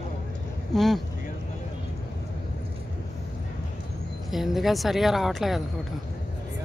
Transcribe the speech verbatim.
ఎందుకని సరిగా రావట్లేదు ఫోటో.